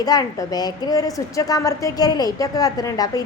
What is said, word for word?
ഇതാണ് കേട്ടോ ബാക്കിൽ ഒരു സ്വിച്ചൊക്കെ അമർത്തി നോക്കിയാൽ ലൈറ്റൊക്കെ കത്തുന്നുണ്ട്. അപ്പോൾ